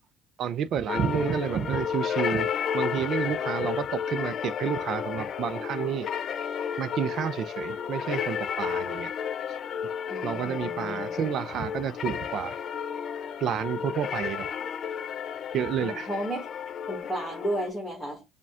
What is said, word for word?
ตอนที่เปิดร้านที่นู่นก็เลยแบบเออชิลๆบางทีไม่มีลูกค้าเราก็ตกขึ้นมาเก็บให้ลูกค้าสำหรับบางท่านนี่มากินข้าวเฉยๆไม่ใช่คนตกปลาอย่างเงี้ยเราก็จะมีปลาซึ่งราคาก็จะถูกกว่าร้านทั่วๆไปเนาะเยอะเลยแหละเพราะไม่ตรงกลางด้วยใช่ไหมคะ